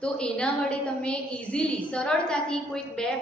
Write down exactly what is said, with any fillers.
તો એના વડે તમે ઇઝીલી સરળતાથી કોઈક બે